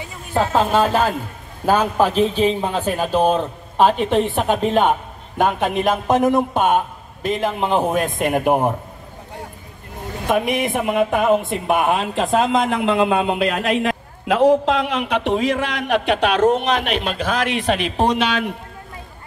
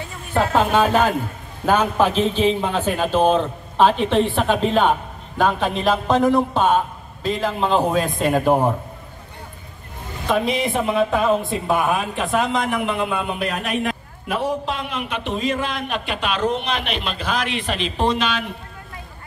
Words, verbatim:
sa pangalan ng pagiging mga senador at ito'y sa kabila ng kanilang panunumpa bilang mga huwes senador. Kami sa mga taong simbahan kasama ng mga mamamayan ay na, na upang ang katuwiran at katarungan ay maghari sa lipunan